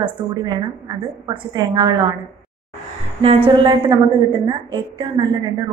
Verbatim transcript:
വസ്തു കൂടി വേണം. അത് കുറച്ച് തേങ്ങാവെള്ളമാണ്. നാച്ചുറലായിട്ട് നമുക്ക് കിട്ടുന്ന ഏറ്റവും നല്ല രണ്ട്